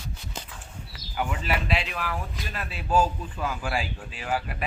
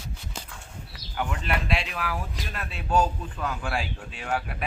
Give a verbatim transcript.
આ વડલાની ડાયરી આ હું થયું ને તે બહુ કૂસવા ભરાઈ ગયો તે